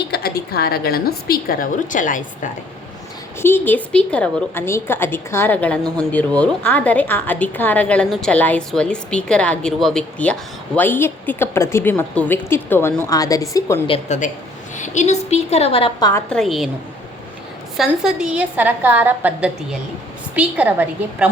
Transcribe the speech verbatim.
ಅನೇಕ ಅಧಿಕಾರಗಳನ್ನು ಸ್ಪೀಕರ್ ಅವರು ಚಲಾಯಿಸ್ತಾರೆ. ಹೀಗೆ ಸ್ಪೀಕರ್ ಅವರು ಅನೇಕ ಅಧಿಕಾರಗಳನ್ನು ಹೊಂದಿರುವವರು. ಆದರೆ ಆ ಅಧಿಕಾರಗಳನ್ನು ಚಲಾಯಿಸುವಲ್ಲಿ ಸ್ಪೀಕರ್ ಆಗಿರುವ ವ್ಯಕ್ತಿಯ ವೈಯಕ್ತಿಕ ಪ್ರತಿಭೆ ಮತ್ತು ವ್ಯಕ್ತಿತ್ವವನ್ನು ಆಧರಿಸಿಕೊಂಡಿರ್ತದೆ. ಇನ್ನು ಸ್ಪೀಕರ್ ಅವರ ಪಾತ್ರ ಏನು? ಸಂಸದೀಯ ಸರಕಾರ ಪದ್ಧತಿಯಲ್ಲಿ ಸ್ಪೀಕರ್ ಅವರಿಗೆ ಪ್ರಮುಖ